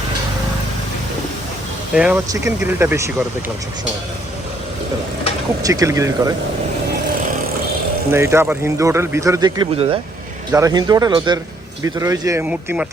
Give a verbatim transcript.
এখানে আবার চিকেন গ্রিলটা বেশি করে দেখলাম সবসময়, খুব চিকেন গ্রিল করে না। এটা আবার হিন্দু হোটেল, ভিতরে দেখলে বোঝা যায় যারা হিন্দু হোটেল ওদের ভিতরে ওই যে মূর্তি